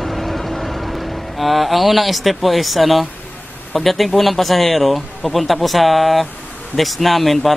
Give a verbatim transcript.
Uh, ang unang step po is ano, pagdating po ng pasahero, pupunta po sa desk namin para